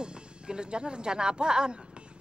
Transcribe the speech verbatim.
Bikin rencana rencana apaan?